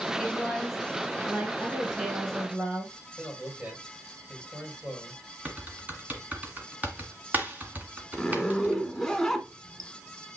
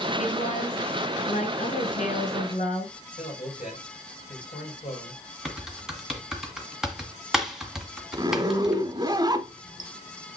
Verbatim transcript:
It was like other tales of love. Pela boca, it's corn flour.